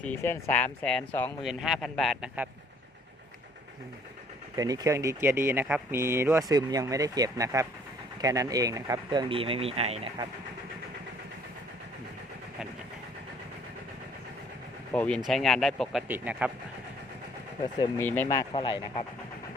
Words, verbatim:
สี่เส้นสามแสนสองหมื่นห้าพันบาทนะครับตัวนี้เครื่องดีเกียร์ดีนะครับมีรั่วซึมยังไม่ได้เก็บนะครับแค่นั้นเองนะครับเครื่องดีไม่มีไอนะครับโฟร์วินใช้งานได้ปกตินะครับรั่วซึมมีไม่มากเท่าไหร่นะครับ